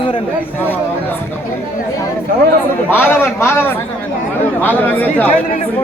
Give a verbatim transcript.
Madhavan Madhavan Madhavan